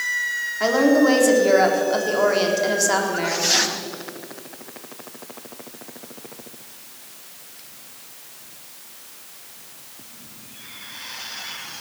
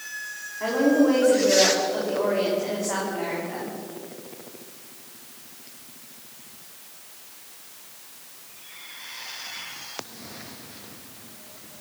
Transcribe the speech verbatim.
I learned the ways of Europe, of the Orient, and of South America.